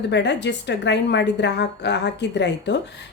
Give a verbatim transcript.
ಬೇಡ, just grind ಮಾಡಿದ್ರೆ ಹಾಕ್ ಹಾಕಿದ್ರೆ ಆಯಿತು.